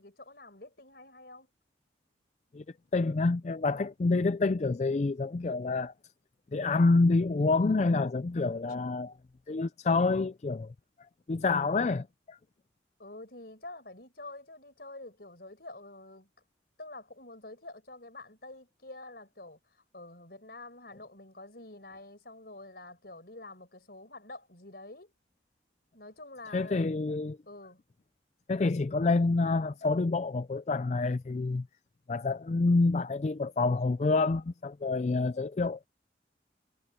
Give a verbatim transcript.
cái chỗ nào dating hay hay không? Đi dating á, bà thích đi dating kiểu gì, giống kiểu là đi ăn đi uống hay là giống kiểu là đi chơi kiểu đi dạo ấy? Ừ thì chắc là phải đi chơi chứ, đi chơi thì kiểu giới thiệu, tức là cũng muốn giới thiệu cho cái bạn Tây kia là kiểu ở Việt Nam Hà Nội mình có gì này, xong rồi là kiểu đi làm một cái số hoạt động gì đấy, nói chung thế là thì ừ. thế thì chỉ có lên ờ, phố đi bộ vào cuối tuần này thì bà dẫn bạn ấy đi một vòng Hồ Gươm xong rồi ờ, giới thiệu